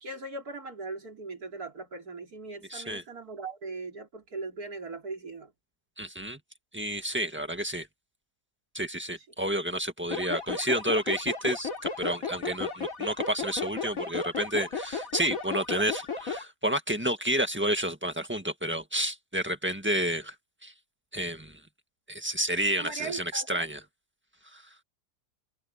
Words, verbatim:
¿Quién soy yo para mandar los sentimientos de la otra persona? Y si mi ex Y también sí, está enamorado de ella, ¿por qué les voy a negar la felicidad? ujú. Y sí, la verdad que sí. Sí, sí, sí. Sí. Obvio que no se podría. Coincido en todo lo que dijiste, ca- pero aun- aunque no, no, no capaz en eso último, porque de repente, sí, bueno, tenés, por más que no quieras, igual ellos van a estar juntos, pero de repente em, eh, se- sería No, una María, sensación extraña.